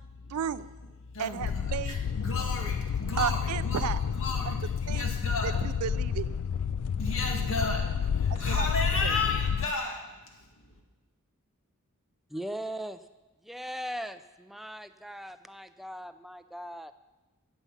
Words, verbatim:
through and have made glory, glory, an impact glory, on the things yes, God. That you believe in. Yes, God. Hallelujah, God. Yes, yes, my God, my God, my God.